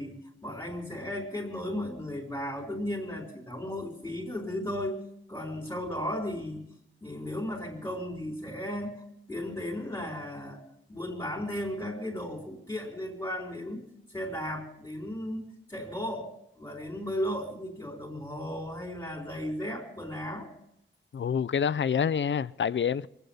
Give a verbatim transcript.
bọn anh sẽ kết nối mọi người vào, tất nhiên là chỉ đóng hội phí các thứ thôi, còn sau đó thì, thì nếu mà thành công thì sẽ tiến đến là buôn bán thêm các cái đồ phụ kiện liên quan đến xe đạp, đến chạy bộ và đến bơi lội, như kiểu đồng hồ hay là giày dép, quần áo. Ồ, cái đó hay đó nha, tại vì em